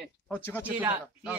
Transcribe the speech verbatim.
好，几号几号？